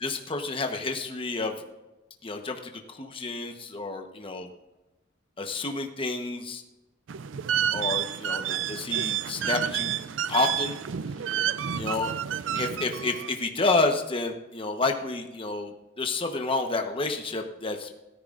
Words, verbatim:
this person have a history of, you know, jumping to conclusions or, you know, assuming things, or, you know, does he snap at you often? You know, if, if, if, if he does, then, you know, likely, you know, there's something wrong with that relationship that's